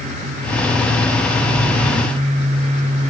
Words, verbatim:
(no speech)